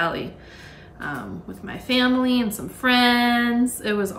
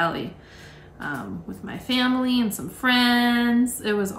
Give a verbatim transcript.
Valley um, with my family and some friends. It was